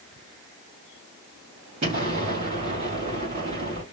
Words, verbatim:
(no speech)